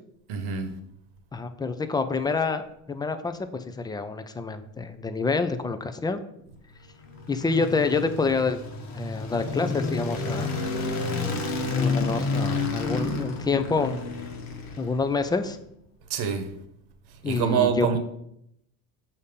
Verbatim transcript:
Ujú. Ajá, pero sí, como primera, primera fase, pues sí sería un examen de, de nivel, de colocación. Y sí, yo te, yo te podría eh, dar clases, digamos, a, por lo menos a algún un tiempo, algunos meses. Sí. ¿Y Y cómo, yo, cómo,